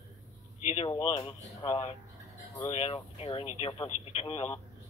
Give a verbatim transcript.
Either one, uh, really, I don't hear any difference between them.